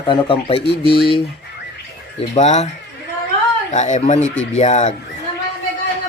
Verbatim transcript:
Tano kampay idi, diba? Kaeman iti biyag.